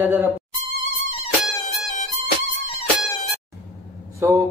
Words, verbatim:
So